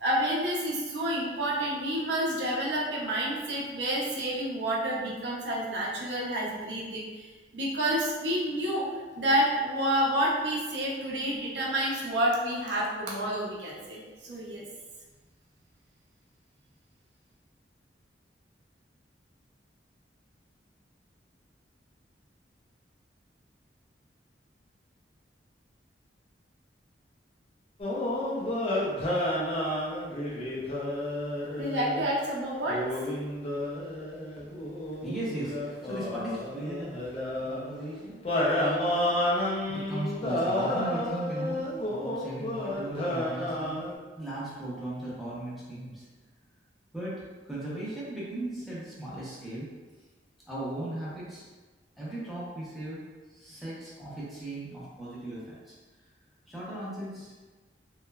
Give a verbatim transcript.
Awareness is so important. We must develop a mindset where saving water becomes as natural as breathing. Because we knew that wha- what we save today determines what we have tomorrow, we can say. So, yes. Would you like to add some more words? Yes, yes. So this participation, participation becomes crucial. Often we think, you know, about saving water only through large programs or government schemes. But conservation begins at the smallest scale. Our own habits, every drop we save sets off a chain of positive effects. Shorter answers,